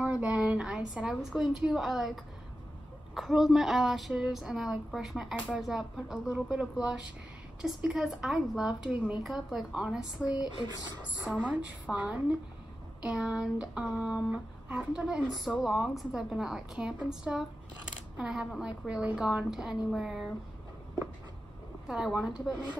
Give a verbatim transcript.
more than I said I was going to. I like curled my eyelashes and I like brushed my eyebrows up, put a little bit of blush, just because I love doing makeup. Like honestly, it's so much fun, and um I haven't done it in so long since I've been at like camp and stuff, and I haven't like really gone to anywhere that I wanted to put makeup